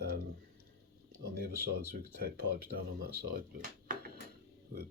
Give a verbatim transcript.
um, on the other side, so we could take pipes down on that side, but